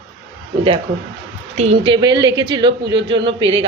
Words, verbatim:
দেখো তিনটে বেল রেখেছিল পুজোর জন্য পেরে